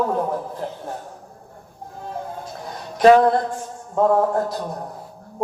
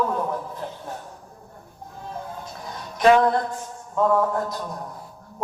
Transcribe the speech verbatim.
والنعمة. كانت براءتنا